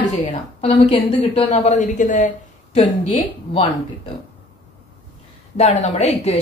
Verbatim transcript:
ചെയ്യണം. അപ്പൊ നമുക്ക് എന്ത് കിട്ടുമെന്നാ പറഞ്ഞിരിക്കുന്നത്? ട്വന്റി വൺ കിട്ടും. ഇതാണ് നമ്മുടെ ഇക്വേഷൻ.